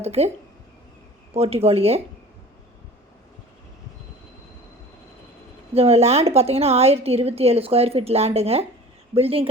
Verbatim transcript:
அதுக்கு போர்ட்டிகோலியே. இந்த லேண்டு பார்த்திங்கன்னா ஆயிரத்தி இருபத்தி ஏழு ஸ்கொயர் ஃபீட் லேண்டுங்க. பில்டிங்